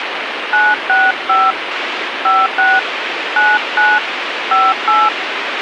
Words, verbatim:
(no speech)